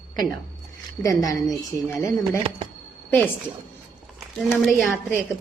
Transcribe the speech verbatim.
കണ്ടോ, ഇതെന്താണെന്ന് വെച്ച് കഴിഞ്ഞാൽ നമ്മുടെ പേസ്റ്റ്. നമ്മൾ യാത്രയൊക്കെ